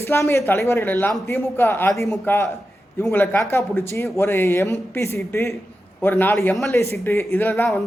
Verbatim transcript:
இஸ்லாமிய தலைவர்கள் எல்லாம் திமுக அதிமுக இவங்களை காக்கா பிடிச்சி ஒரு எம்பி சீட்டு ஒரு நாலு எம்எல்ஏ சீட்டு இதில் தான் வந்து